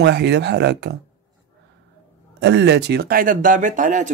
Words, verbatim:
واحدة بحال هكا. التي القاعدة الضابطة لا